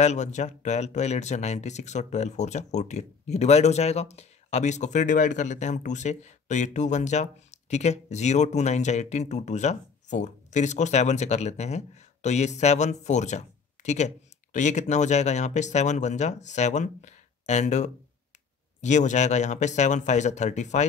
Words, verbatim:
Twelve one जा twelve, twelve eight जा ninety six और ट्वेल्व फोर जा फोर्टी एट, ये डिवाइड हो जाएगा। अभी इसको फिर डिवाइड कर लेते हैं हम टू से, तो ये टू वन जा, ठीक है, जीरो, टू नाइन जा एटीन, टू टू जा फोर, फिर इसको सेवन से कर लेते हैं, तो ये सेवन फोर जा, ठीक है, तो ये कितना हो जाएगा यहाँ पे सेवन वन जा सेवन, एंड ये हो जाएगा यहाँ पे सेवन फाइव जा थर्टी फाइव